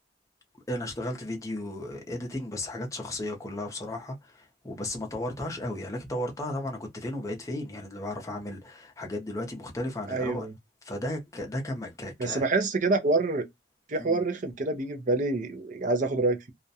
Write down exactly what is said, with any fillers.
انا اشتغلت فيديو اديتنج بس حاجات شخصية كلها بصراحة، وبس ما طورتهاش قوي يعني، لكن طورتها طبعا. انا كنت فين وبقيت فين يعني، اللي بعرف اعمل حاجات دلوقتي مختلفة عن الاول. ايوه. فده ك... ده كان ك... بس ك... بحس كده حوار، في حوار مم. رخم كده بيجي في بالي، عايز اخد رايك فيه.